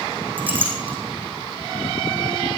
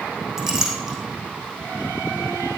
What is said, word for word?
(no speech)